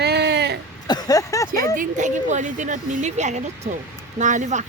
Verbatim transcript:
সেদিন থেকে পলিথিনত নিলি প্যাকেট না হলে